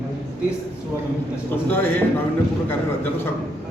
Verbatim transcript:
तीस सुद्धा हे नाविन्यपूर्ण कार्य राज्याला सांगू.